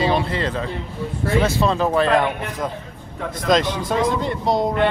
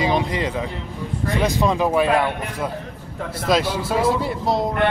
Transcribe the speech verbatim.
on here though. So let's find our way out of the station. So it's a bit more... Uh,